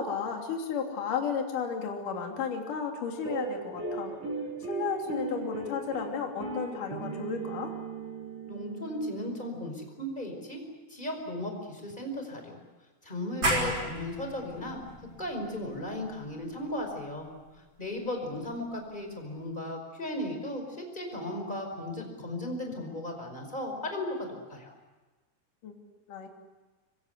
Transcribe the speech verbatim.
가 실수로 과하게 대처하는 경우가 많다니까 조심해야 될 것 같아. 신뢰할 수 있는 정보를 찾으려면 어떤 자료가 좋을까? 농촌진흥청 공식 홈페이지, 지역농업기술센터 자료, 작물별 전문 서적이나 국가인증 온라인 강의를 참고하세요. 네이버 농사목카페 전문가 큐 앤 에이도 실제 경험과 검증, 검증된 정보가 많아서 활용도가 높아요. 음, 알